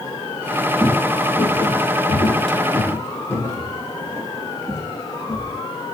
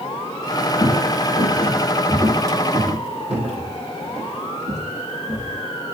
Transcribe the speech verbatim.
(no speech)